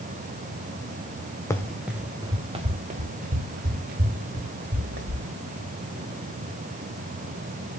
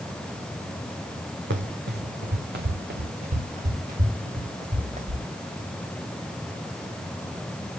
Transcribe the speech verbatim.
(no speech)